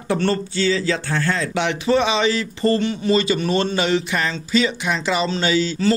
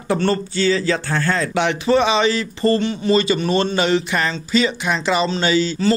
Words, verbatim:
ตำนุบเจียยาทาให้ได้ทั่วไอภูมิมวยจำนวนในคางเพียคางกราวใน